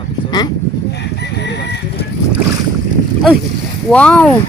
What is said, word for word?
Hả? Ơi, wow.